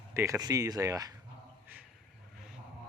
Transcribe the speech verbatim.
เตะคัสซี่ใส่ปะ